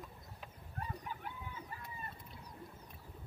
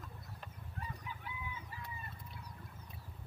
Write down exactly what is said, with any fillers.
(no speech)